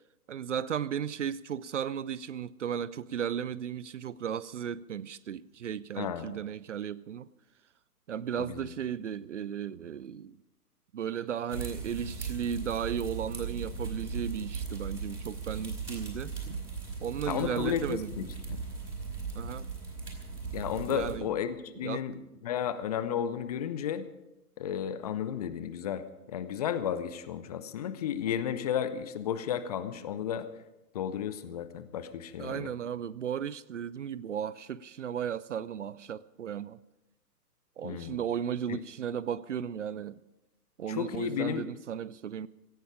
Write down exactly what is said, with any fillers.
Hani zaten beni şey çok sarmadığı için, muhtemelen çok ilerlemediğim için çok rahatsız etmemişti heykel, Ha. kilden heykel yapımı. Yani Hı biraz da hı. şeydi, e, böyle daha hani el işçiliği daha iyi olanların yapabileceği bir işti bence. Bu çok benlik değildi. Onunla Ha, onu kabul ilerletemedim. etmesi işte. Aha. Yani onda Yani o el ya, işçiliğinin bayağı önemli olduğunu görünce e, anladım dediğini. Güzel. Yani güzel bir vazgeçiş olmuş aslında ki yerine bir şeyler işte boş yer kalmış. Onu da dolduruyorsun zaten başka bir şeylerle. aynen abi. Bu ara işte dediğim gibi o ahşap işine bayağı sardım. Ahşap boyama. Onun için de Hmm. oymacılık işine de bakıyorum yani. Onun, Çok o iyi yüzden dedim benim sana bir sorayım.